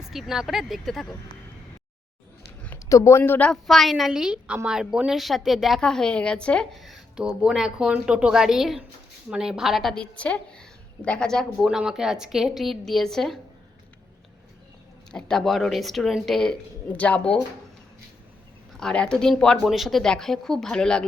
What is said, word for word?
Skip না করে দেখতে থাকো। তো বন্ধুরা ফাইনালি আমার বোনের সাথে দেখা হয়ে গেছে। তো বোন এখন টোটো গাড়ির মানে ভাড়াটা দিচ্ছে। দেখা যাক, বোন আমাকে আজকে ট্রিট দিয়েছে, একটা বড় রেস্টুরেন্টে যাব। আর এতদিন পর বোনের সাথে দেখা হয়ে খুব ভালো লাগলো।